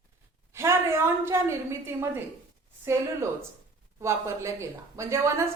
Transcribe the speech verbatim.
ह्या रेयॉनच्या निर्मितीमध्ये सेल्युलोज वापरला गेला, म्हणजे वनस्पती